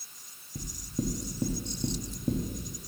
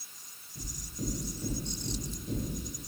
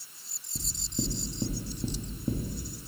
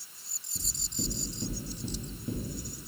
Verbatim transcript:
(no speech)